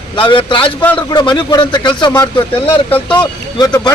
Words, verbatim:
ನಾವು ಇವತ್ತು ರಾಜ್ಯಪಾಲರು ಕೂಡ ಮನೆ ಕೊಡುವಂಥ ಕೆಲಸ ಮಾಡ್ತೀವಿ. ಇವತ್ತು ಎಲ್ಲರೂ ಕಲಿತು ಇವತ್ತು